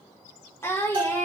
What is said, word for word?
Oh yeah.